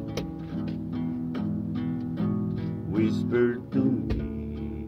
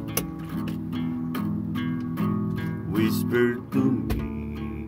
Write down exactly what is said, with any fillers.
whispered to me,